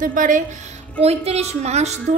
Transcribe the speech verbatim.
পারে পঁয়ত্রিশ মাস ধরে